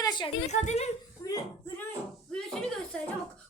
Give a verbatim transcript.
Arkadaşlar İlkaden'in gülüsünü göstereceğim. Bak